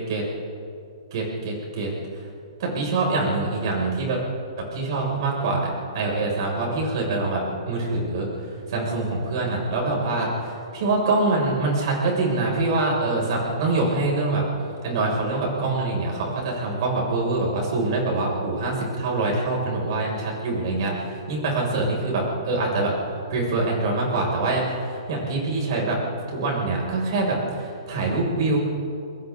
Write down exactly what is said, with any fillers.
เก็ตเก็ตเก็ตเก็ตแต่พี่ชอบอย่างหนึ่งอีกอย่างหนึ่งที่แบบแบบที่ชอบมากกว่า iOS นะเพราะพี่เคยไปลองแบบมือถือ Samsung ของเพื่อนอ่ะแล้วแบบว่าพี่ว่ากล้องมันมันชัดก็จริงนะพี่ว่าเออสักต้องยกให้เรื่องแบบ Android เขาเรื่องแบบกล้องอะไรอย่างเงี้ยเขาก็จะทำกล้องแบบเวอร์ๆแบบว่าซูมได้แบบว่าโอ้โหห้าสิบเท่าร้อยเท่าเป็นแบบว่ายังชัดอยู่อะไรเงี้ยยิ่งไปคอนเสิร์ตนี่คือแบบเอออาจจะแบบ prefer Android มากกว่าแต่ว่าอย่างที่พี่ใช้แบบทุกวันเนี่ยก็แค่แบบถ่ายรูปวิว